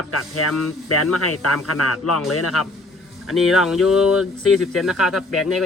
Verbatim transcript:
กะแถมแบนมาให้ตามขนาดร่องเลยนะครับอันนี้ร่องอยู่สี่สิบเซนนะคะถ้าแบนเนี่ย